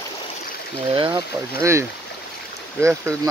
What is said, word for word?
É, rapaz, aí. Véspera de